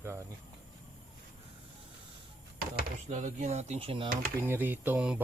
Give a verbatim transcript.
Organic. Tapos lalagyan natin siya ng piniritong